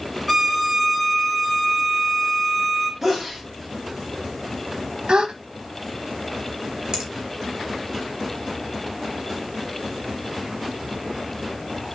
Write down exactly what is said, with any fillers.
(no speech)